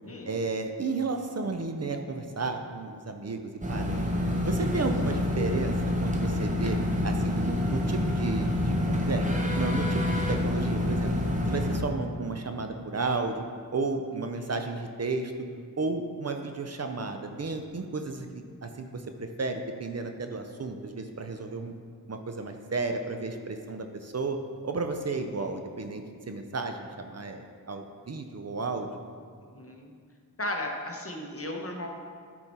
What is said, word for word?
Hum. Eh, em relação ali, né, a conversar com os amigos e parentes, você tem alguma diferença quando você vê, assim, no no tipo de de né, no no tipo de tecnologia, por exemplo, se vai ser só uma uma chamada por áudio, ou uma mensagem de texto, ou uma videochamada? Tem tem coisas aqui, assim, que você prefere, dependendo até do assunto, às vezes para resolver um uma coisa mais séria, para ver a expressão da pessoa, ou para você é igual, independente de ser mensagem, chamar, eh, ao vídeo ou áudio? Uhum. Cara, assim, eu normal